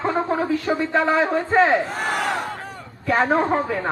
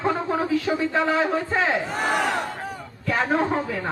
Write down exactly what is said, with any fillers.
কোনো কোনো বিশ্ববিদ্যালয় হয়েছে? কেন হবে না?